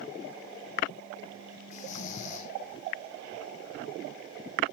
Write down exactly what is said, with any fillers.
(no speech)